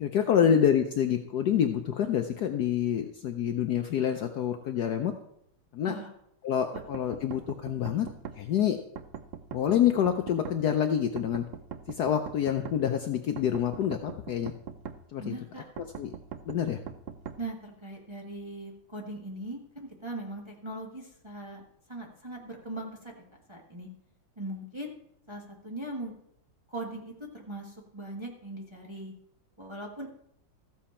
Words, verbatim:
Kira-kira kalau dari dari segi coding dibutuhkan nggak sih, Kak, di segi dunia freelance atau kerja remote? Karena kalau kalau dibutuhkan banget, kayaknya nih boleh nih kalau aku coba kejar lagi gitu dengan sisa waktu yang udah sedikit di rumah pun nggak apa-apa kayaknya. Seperti Nah, itu, Kak. Kak, Apa sih bener ya? nah terkait dari coding ini kan kita memang teknologi sa- sangat sangat berkembang pesat ya Kak saat ini. Dan mungkin salah satunya mu- coding itu termasuk banyak yang dicari. Walaupun